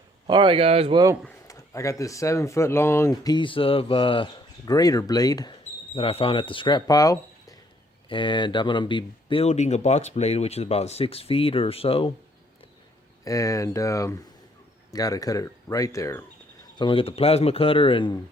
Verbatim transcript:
All right, guys. Well, I got this seven foot long piece of uh, grater blade that I found at the scrap pile, and I'm gonna be building a box blade, which is about six feet or so, and um, got to cut it right there. So I'm gonna get the plasma cutter and